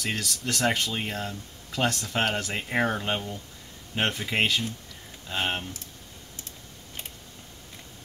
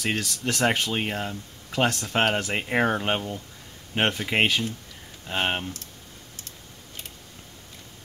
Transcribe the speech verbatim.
See, this this actually um, classified as a error level notification. Um,